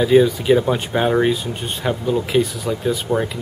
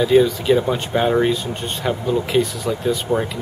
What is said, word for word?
The idea is to get a bunch of batteries and just have little cases like this where I can